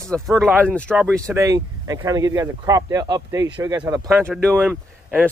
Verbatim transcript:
of fertilizing the strawberries today and kind of give you guys a crop update, show you guys how the plants are doing. And